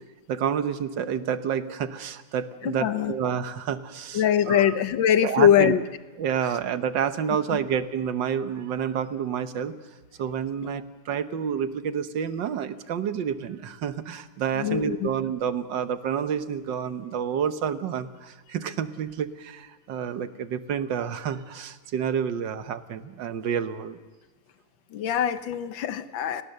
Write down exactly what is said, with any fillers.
The conversation is that like that that uh, Right, right. Very accent. fluent. Yeah, and that accent also I get in the, my when I'm talking to myself. So when I try to replicate the same, na, it's completely different. The accent is Mm. gone, the uh, the pronunciation is gone, the words are gone. It's completely uh, like a different uh, scenario will uh, happen in real world. Yeah, I think I,